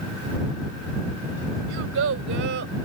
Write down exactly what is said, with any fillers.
You go, girl.